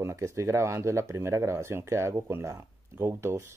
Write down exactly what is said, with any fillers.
con la que estoy grabando, es la primera grabación que hago con la Go dos.